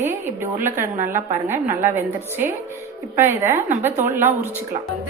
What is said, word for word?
இப்படி உருளைக்கிழங்கு நல்லா பாருங்கள் நல்லா வெந்துருச்சு. இப்போ இதை நம்ம தோல்லாம் உரிச்சுக்கலாம். வந்து